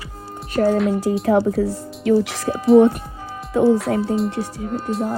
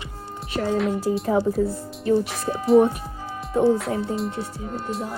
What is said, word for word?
show them in detail because you'll just get bored. They're all the same thing, just different design.